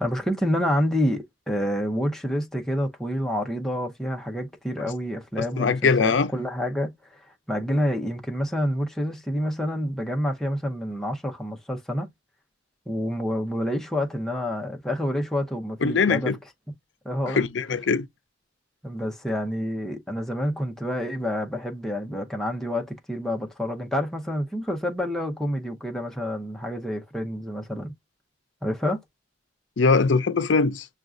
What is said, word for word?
انا مشكلتي ان انا عندي واتش ليست كده طويلة عريضة فيها حاجات كتير بس قوي، بس افلام ومسلسلات مأجلها ها. وكل حاجة مأجلها. يمكن مثلا الواتش ليست دي مثلا بجمع فيها مثلا من عشرة خمستاشر سنة، ومبلاقيش وقت ان انا في الاخر مبلاقيش وقت ومفيش كلنا الهدف كده. كتير. اه. كلنا كده. بس يعني انا زمان كنت بقى ايه بقى بحب يعني بقى كان عندي وقت كتير بقى بتفرج. انت عارف مثلا في مسلسلات بقى اللي هو كوميدي وكده، مثلا حاجة زي فريندز مثلا، عارفها؟ يا انت بتحب فريندز؟